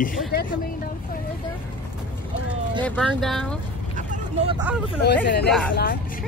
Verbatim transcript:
Was that the million dollar store right there? Uh, that burned down? I thought it was, no, I thought it was in the next block.